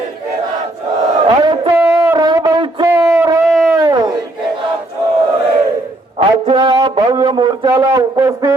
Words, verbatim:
अरे चोर है भाई, चोर है. आजच्या भव्य मोर्चाला उपस्थित